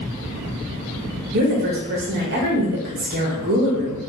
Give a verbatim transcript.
You're the first person I ever knew that could scale a Goolaroo.